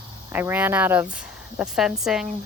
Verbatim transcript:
I ran out of the fencing